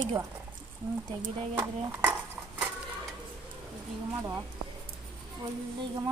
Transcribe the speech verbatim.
ತೆಗಿಯುವ ತೆಗಿದಾಗಾದರೆ ಈಗ ಮಾಡುವ ಒಳ್ಳೆ ಈಗ